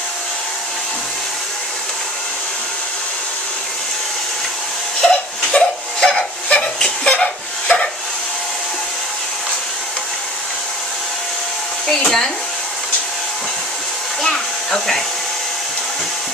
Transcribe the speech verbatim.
Are you done? Yeah. Okay.